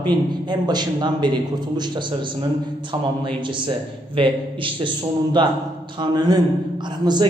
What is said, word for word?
Rabbin en başından beri kurtuluş tasarısının tamamlayıcısı ve işte sonunda Tanrı'nın aramıza